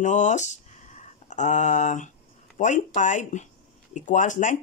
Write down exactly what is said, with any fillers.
minus uh, zero point five equals nine